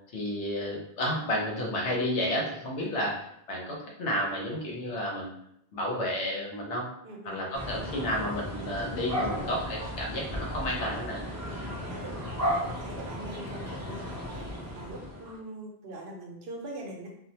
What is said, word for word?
Thì, ờ, hông, bạn bình thường bạn hay đi vậy á, thì không biết là bạn có cách nào mà, giống kiểu như là, mình bảo vệ mình hông? Ừm Hoặc hứm. là có thể khi nào mà mình, ờ, đi mà mình có cái cảm giác mà nó không an toàn hông nè? Ừm, ừm, gọi là, mình chưa có gia đình á.